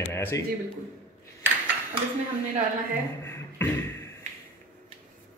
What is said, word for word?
ऐसे ही जी बिल्कुल। अब इसमें हमने डालना है